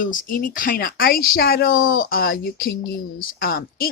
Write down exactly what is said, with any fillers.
use any kind of eyeshadow. Uh, you can use um, ink